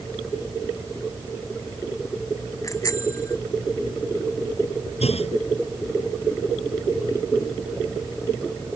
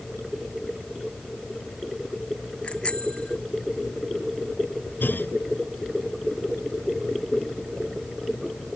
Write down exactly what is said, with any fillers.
(no speech)